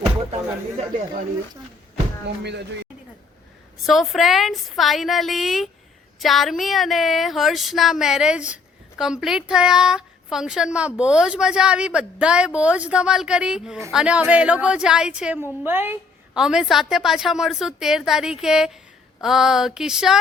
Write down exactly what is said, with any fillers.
So friends, finally Charmi અને હર્ષના marriage complete થયા. ફંક્શનમાં બહુ જ મજા આવી, બધાએ બહુ જ ધમાલ કરી અને હવે એ લોકો જાય છે મુંબઈ. અમે સાથે પાછા મળશું તેર તારીખે. કિશન